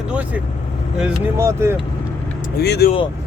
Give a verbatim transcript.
Досі знімати відео